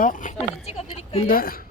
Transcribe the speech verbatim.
사진 찍어드릴까요? 근데